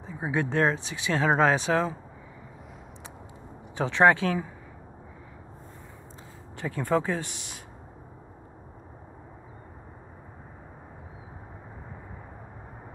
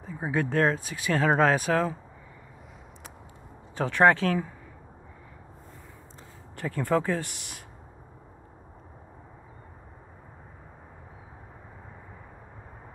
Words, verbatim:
I think we're good there at sixteen hundred I S O. Still tracking. Checking focus.